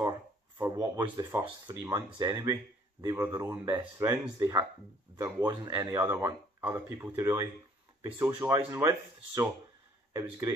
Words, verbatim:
for, for what was the first three months anyway. They were their own best friends. They had, there wasn't any other one, other people to really be socialising with. So it was great